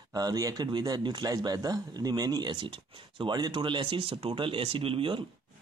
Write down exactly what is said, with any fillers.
uh, reacted with the neutralized by the remaining acid. So what is the total acid? So total acid will be your